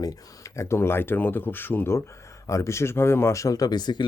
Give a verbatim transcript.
একদম লাইটের মধ্যে খুব সুন্দর। আর বিশেষভাবে মার্শালটা বেসিক্যালি